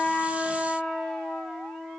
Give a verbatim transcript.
(no speech)